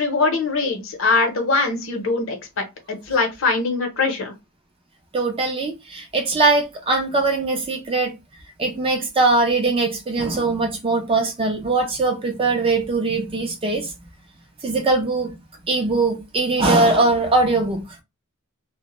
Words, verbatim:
Rewarding reads are the ones you don't expect. It's like finding a treasure. Totally. It's like uncovering a secret. It makes the reading experience so much more personal. What's your preferred way to read these days? Physical book, ebook, e reader, or audiobook?